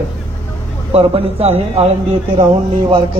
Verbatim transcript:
परभणीचा आहे. आळंदी येथे राहून मी वारकरी